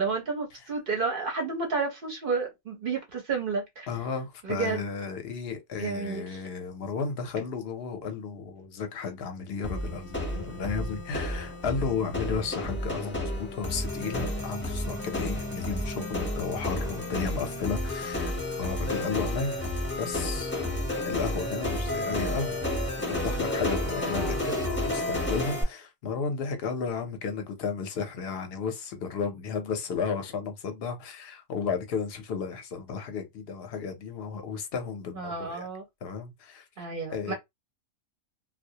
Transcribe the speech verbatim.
هو أنت مبسوط اللي هو حد ما تعرفوش وبيبتسم لك. اه بجد فا ايه جميل. آه مروان دخل له جوه وقال له ازيك يا حاج عامل ايه يا راجل؟ قال له لا يا ابني. قال له اعمل ايه بس يا حاج؟ قال له مظبوطه بس تقيله، عنده صداع كده ايه مدين شغل والجو حر والدنيا مقفله. فالراجل قال له عينيا، بس القهوه هنا مش زي اي قهوه، وضح لك حاجه بتعملها كده تستقبلها. مروان ضحك قال له يا عم كأنك بتعمل سحر يعني، بص جربني هات بس القهوة عشان أنا مصدع، وبعد كده نشوف اللي هيحصل، ولا حاجة جديدة ولا حاجة قديمة، واستهون بالموضوع يعني. اه تمام. ايوه. آه